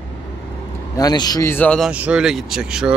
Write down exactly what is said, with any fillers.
Yani şu hizadan şöyle gidecek. Şöyle.